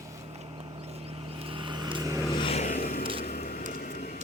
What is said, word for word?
(no speech)